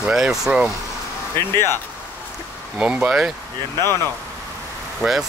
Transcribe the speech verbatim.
Where are you from? India. Mumbai? Yeah, no, no. Where?